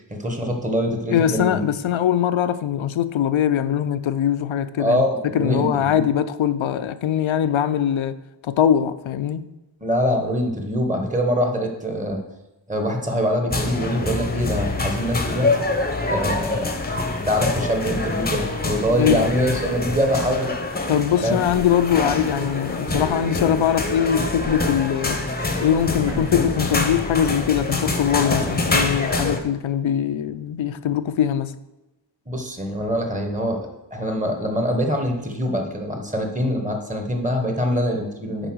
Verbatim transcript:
انت تخش نشاط طلابي إيه، تترفض بس انا منه. بس انا اول مره اعرف ان الانشطه الطلابيه بيعملوا لهم انترفيوز وحاجات كده، يعني اه فاكر ان هو عملوا عادي بدخل ب- اكني يعني بعمل آه، تطوع، فاهمني؟ لا لا عملوا لي انترفيو بعد كده مره واحده لقيت آه، آه، واحد صاحبي بعدها بيكلمني بيقول لي بقول لك ايه ده عايزين ناس جديد، آه، تعالى خش اعمل انترفيو ده. واللي هو إيه يا عم ماشي انا دي جامعه حاجه. طب بص، انا فاهم. عندي برضو عايز يعني بصراحه عندي شغف اعرف ايه فكره ال ايه ممكن يكون فكره انترفيو في حاجه زي كده في نشاط طلابي مثلا، ايه الحاجات اللي كانوا بي... بيختبروكوا فيها مثلا؟ بص يعني انا بقول لك عليه ان هو احنا لما لما انا بقيت اعمل انترفيو بعد كده بعد سنتين، بعد سنتين بقى بقيت اعمل انا الانترفيو